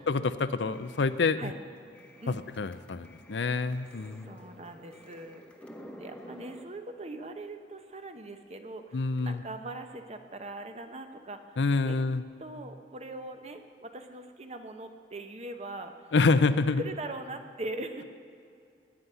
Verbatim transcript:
一言二言添えてパスって書いてあるんですね。うん、そうなんです。で、やっぱね、そういうこと言われるとさらにですけど、うん。なんか余らせちゃったらあれだなとか、うーえきっん。とこれをね、私の好きなものって言えば、買ってくれるだろうなって